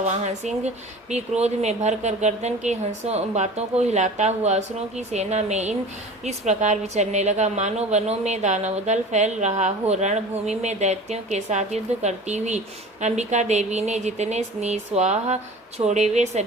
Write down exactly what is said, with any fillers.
वाहन सिंह भी क्रोध में भरकर गर्दन के हंसों बातों को हिलाता हुआ असुरों की सेना में इन इस प्रकार विचरने लगा मानो वनों में दानव दल फैल रहा हो। रणभूमि में दैत्यों के साथ युद्ध करती हुई अंबिका देवी ने जितने निस्वाह छोड़े वे सभी